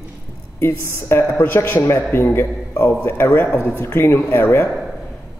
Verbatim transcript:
It's a projection mapping of the area, of the triclinium area,